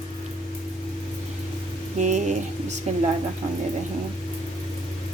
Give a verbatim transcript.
ये बिस्मिल्लाहिर्रहमानिर्रहीम।